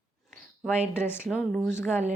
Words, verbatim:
white డ్రెస్లో లూజ్గా